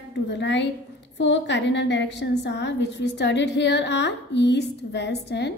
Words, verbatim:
to the right. Four cardinal directions are which we studied here are east, west and